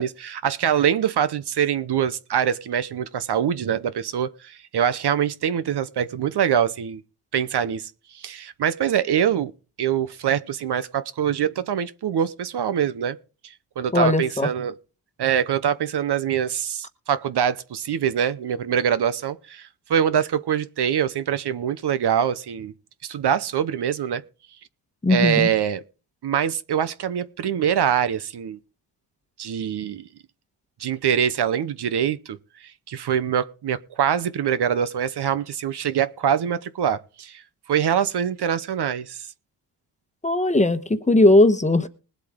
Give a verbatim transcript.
Acho que além do fato de serem duas áreas que mexem muito com a saúde, né, da pessoa, eu acho que realmente tem muito esse aspecto muito legal, assim, pensar nisso. Mas, pois é, eu, eu flerto, assim, mais com a psicologia totalmente por gosto pessoal mesmo, né? Quando eu tava Olha só. pensando, é, quando eu tava pensando nas minhas faculdades possíveis, né, na minha primeira graduação, foi uma das que eu cogitei, eu sempre achei muito legal, assim, estudar sobre mesmo, né? Uhum. É, mas eu acho que a minha primeira área, assim, de, de interesse além do direito, que foi minha, minha quase primeira graduação, essa realmente, assim, eu cheguei a quase me matricular, foi Relações Internacionais. Olha, que curioso.